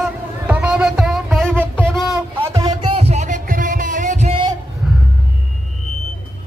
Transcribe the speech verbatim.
તમામે તમામ ભાઈ ભક્તોનું આ તબક્કે સ્વાગત કરવામાં આવે છે।